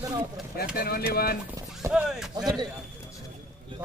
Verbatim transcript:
Captain only one.